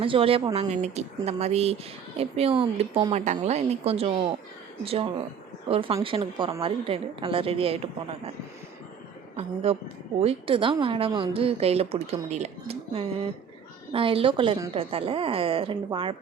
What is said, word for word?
ஜாலியாக போனாங்க இன்றைக்கி. இந்த மாதிரி எப்பயும் இப்படி போக மாட்டாங்களா, இன்றைக்கி கொஞ்சம் ஜோ ஒரு ஃபங்க்ஷனுக்கு போகிற மாதிரி ரெடி நல்லா ரெடி ஆகிட்டு போனாங்க. அங்கே போயிட்டு தான் மேடம் வந்து கையில் பிடிக்க முடியல. நான் எல்லோ கலர்ன்றதால ரெண்டு வாழை